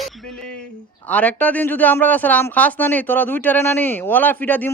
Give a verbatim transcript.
আর একটা দিন যদি আমরা গাছের আম খাস না নি, তোরা দুইটারে নানি ওলা ফিটা দিম।